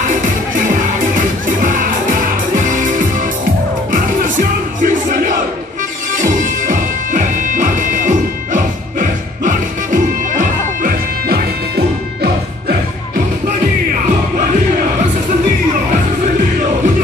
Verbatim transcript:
¡Atención! ¡Sí, señor!